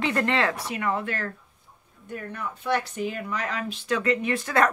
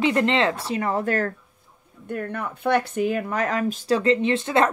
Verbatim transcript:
be the nibs, you know, they're they're not flexy, and my I'm still getting used to that